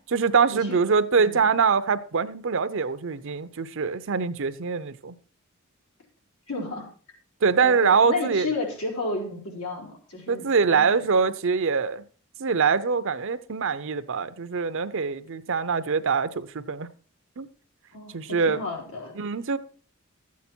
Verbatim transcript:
就是当时比如说对加拿大还完全不了解，我就已经就是下定决心的那种。是吗？对，但是然哦，后自己那你去了之后有什么不一样吗？就是就自己来的时候，其实也自己来之后感觉也挺满意的吧，就是能给这个加拿大觉得打九十分，就哦，还挺是好的。嗯，就